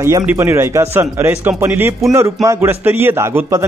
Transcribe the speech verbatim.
MD पनि रहेका छन् र यस कम्पनीले पूर्ण रूपमा गुणस्तरीय धागो उत्पादन